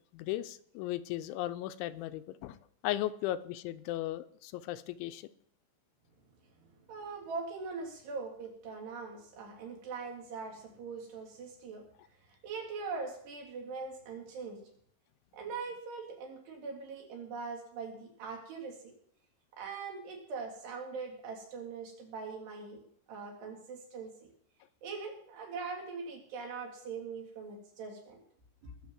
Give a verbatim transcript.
grace, which is almost admirable. I hope you appreciate the sophistication. Uh, walking on a slope with turns, uh, inclines are supposed to assist you, yet your speed remains unchanged. And I felt incredibly embarrassed by the accuracy, and it uh, sounded astonished by my uh, consistency. Even a gravity cannot save me from its judgment.